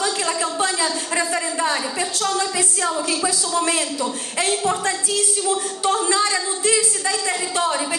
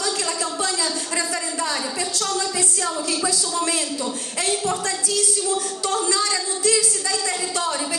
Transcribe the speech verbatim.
anche la campagna referendaria. Perciò noi pensiamo che in questo momento è importantissimo tornare a nutrirsi dai territori,